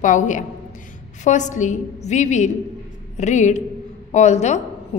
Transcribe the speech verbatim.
पाहूया. Firstly we will read all the